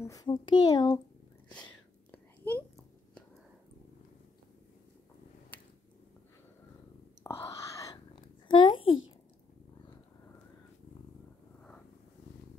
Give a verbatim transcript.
Fogueira. Ai.